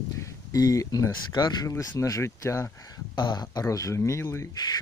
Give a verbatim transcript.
і не скаржились на життя, а розуміли, що